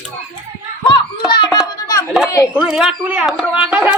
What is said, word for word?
એટલે કોકનું રેવા તું લે આવું તો વાકા